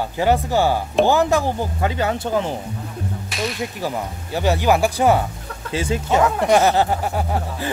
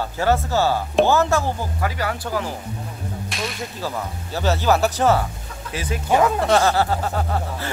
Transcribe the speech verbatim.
게라스가 뭐 한다고 뭐 가리비 안 쳐가노? 서울 새끼가 막. 야, 입 안 닥치나? 개새끼야.